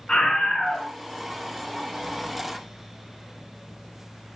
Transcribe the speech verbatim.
(no speech)